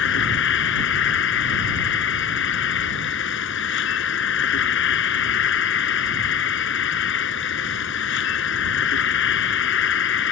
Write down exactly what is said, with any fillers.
(no speech)